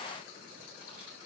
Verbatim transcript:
(no speech)